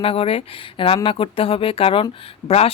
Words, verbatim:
রান্নাঘরে রান্না করতে হবে, কারণ ব্রাশ